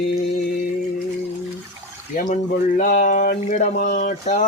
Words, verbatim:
யமன் பொல்லான் விடமாட்டா.